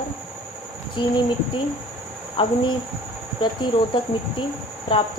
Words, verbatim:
चीनी मिट्टी, अग्नि प्रतिरोधक मिट्टी प्राप्त